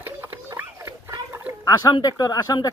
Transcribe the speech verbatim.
Assam tractor, Assam tractor.